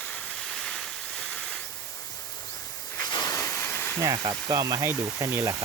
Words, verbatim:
เนี่ยครับก็มาให้ดูแค่นี้แหละครับ